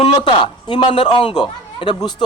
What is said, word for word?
শূন্যতা ইমানের অঙ্গ, এটা বুঝতে